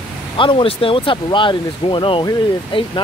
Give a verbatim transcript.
I don't understand what type of riding is going on. Here it is, eight, nine.